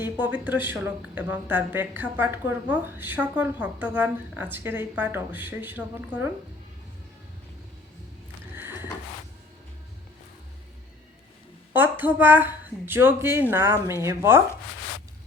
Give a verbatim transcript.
এই পবিত্র শ্লোক এবং তার ব্যাখ্যা পাঠ করব। সকল ভক্তগণ আজকের এই পাঠ অবশ্যই শ্রবণ করুন। অথবা যোগী নামেব